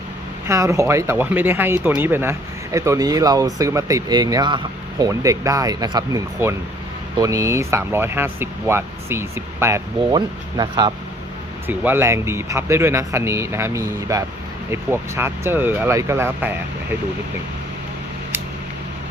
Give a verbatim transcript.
ห้าร้อยแต่ว่าไม่ได้ให้ตัวนี้ไปนะไอ้ตัวนี้เราซื้อมาติดเองเนี่ยโหนเด็กได้นะครับหนึ่งคนตัวนี้สามร้อยห้าสิบวัตต์สี่สิบแปดโวลต์นะครับถือว่าแรงดีพับได้ด้วยนะคันนี้นะฮะมีแบบไอ้พวกชาร์จเจอร์อะไรก็แล้วแต่ให้ดูนิดหนึ่ง